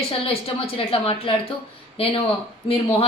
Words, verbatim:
స్టేషన్లో ఇష్టం వచ్చినట్లా మాట్లాడుతూ నేను మీరు మొహం